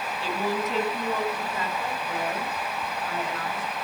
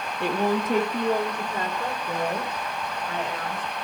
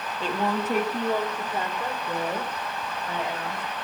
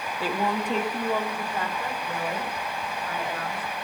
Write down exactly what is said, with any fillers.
It won't take you long to pack up, right?